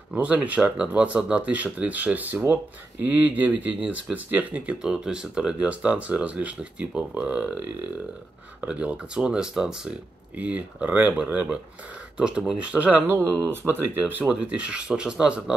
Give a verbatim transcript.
Ну, замечательно, двадцать одна тысяча тридцать шесть всего, и девять единиц спецтехники, то, то есть это радиостанции различных типов, э, радиолокационные станции и рэбы, рэбы. То, что мы уничтожаем, ну, смотрите, всего две тысячи шестьсот шестнадцать,